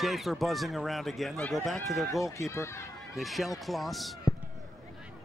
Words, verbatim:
Schaefer buzzing around again. They'll go back to their goalkeeper, Michelle Kloss.